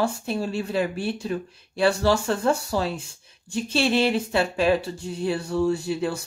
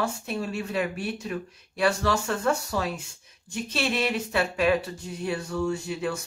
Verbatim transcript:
nós tem o livre-arbítrio e as nossas ações de querer estar perto de Jesus, de Deus